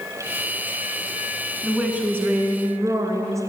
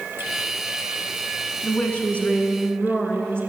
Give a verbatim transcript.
The wind was raging, roaring as